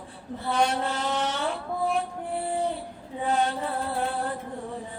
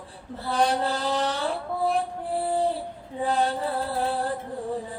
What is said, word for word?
ভাঙা পথে রাঙা